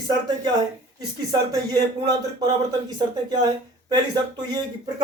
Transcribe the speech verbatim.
शर्तें क्या है? इसकी शर्तें ये है, पूर्णांतरिक परावर्तन की शर्तें क्या है? पहली शर्त तो ये है कि प्रकाश